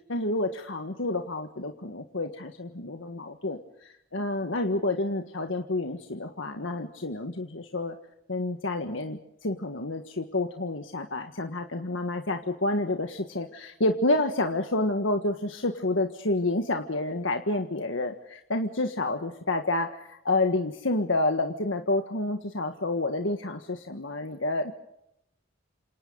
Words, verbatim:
但是如果常住的话，我觉得可能会产生很多的矛盾。嗯，那如果真的条件不允许的话，那只能就是说跟家里面尽可能的去沟通一下吧，像他跟他妈妈价值观的这个事情，也不要想着说能够就是试图的去影响别人、改变别人，但是至少就是大家呃理性的、冷静的沟通，至少说我的立场是什么，你的